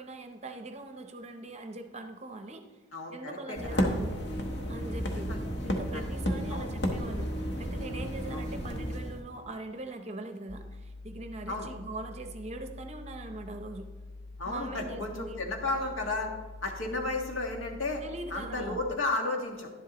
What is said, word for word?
అయినా ఎంత ఇదిగా ఉందో చూడండి అని చెప్పి అనుకోవాలి. అవును. ఎందుకు అలా కరెక్టే కదా! చేస్తారు అని చెప్పి. ఇంకా ప్రతిసారి అలా చెప్పేవాళ్ళు. అయితే నేనేం చేశానంటే పన్నెండు వేలలో ఆ రెండు వేలు నాకు ఇవ్వలేదు కదా! ఇక నేను అరిచి, అవును. గోల చేసి ఏడుస్తూనే ఉన్నాననమాట ఆ రోజు. మా అవును. అమ్మేం అది కొంచెం చేసింది చిన్నపిల్లలం కదా! ఆ చిన్న వయసులో ఏంటంటే తెలీదు అంత కదా! లోతుగా ఆలోచించం.